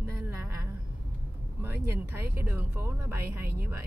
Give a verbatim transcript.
nên là mới nhìn thấy cái đường phố nó bày hay như vậy.